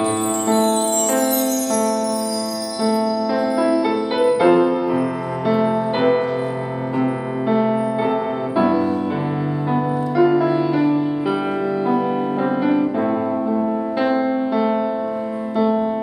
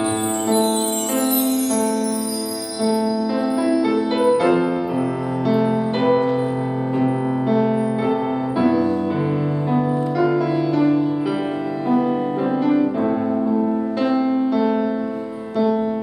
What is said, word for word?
(no speech)